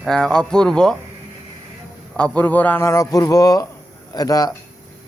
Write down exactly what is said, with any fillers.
অপূর্ব অপূর্ব রানার অপূর্ব এটা